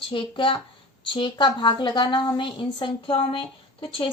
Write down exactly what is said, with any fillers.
छः का छः का भाग लगाना हमें इन संख्याओं में, तो छः